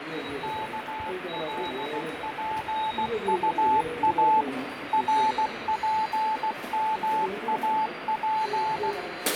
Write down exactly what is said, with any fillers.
(no speech)